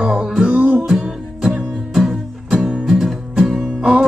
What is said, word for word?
all new.